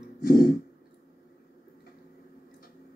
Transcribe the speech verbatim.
(no speech)